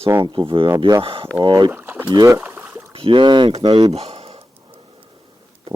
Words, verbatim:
Co on tu wyrabia? Oj, pie, piękna ryba.